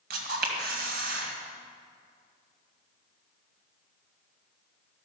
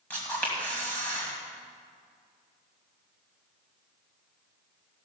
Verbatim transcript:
(no speech)